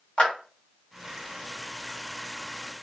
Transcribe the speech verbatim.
(no speech)